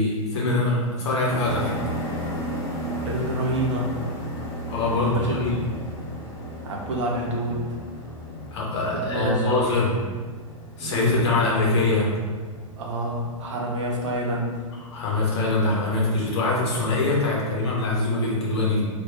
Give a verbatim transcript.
الفيلم ده انا بتفرج عليه فعلا. فيلم رهيب. اه برضه شغيل. عبود على الحدود. ناظر. صعيدي في الجامعة الأمريكية. اه حرامية في تايلاند. حرامية في تايلاند، حرامية في كي جي تو. عارف الثنائية بتاعت كريم عبد العزيز وماجد الكدواني